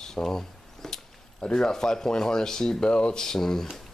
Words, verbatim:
So I do got five point harness seat belts and